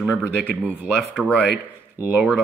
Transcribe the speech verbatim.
Remember, they could move left to right, lower to